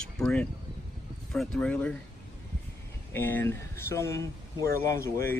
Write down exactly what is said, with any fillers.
Sprint front derailleur, and somewhere along the way